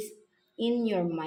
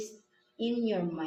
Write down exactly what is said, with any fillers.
in your mind.